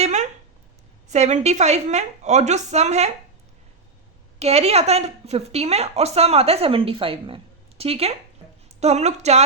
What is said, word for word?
में seventy five में, और जो सम है कैरी आता है फिफ्टी में और सम आता है सेवेंटी फाइव में, ठीक है। तो हम लोग चार